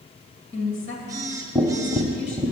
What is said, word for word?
In the second, the distribution